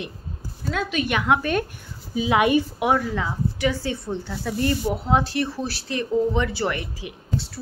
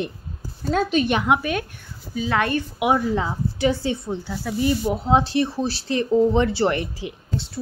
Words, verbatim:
है ना। तो यहाँ पे लाइफ और लाफ्टर से फुल था, सभी बहुत ही खुश थे, ओवरजॉयड थे। नेक्स्ट